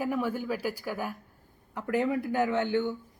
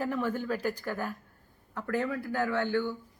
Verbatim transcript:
కన్నా మొదలు పెట్టచ్చు కదా. అప్పుడు ఏమంటున్నారు వాళ్ళు,